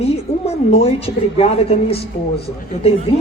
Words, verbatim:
E uma noite brigada com a minha esposa. Eu tenho vinte